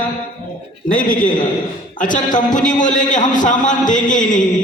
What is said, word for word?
नहीं बिकेगा। अच्छा, कंपनी बोले कि हम सामान देंगे ही नहीं,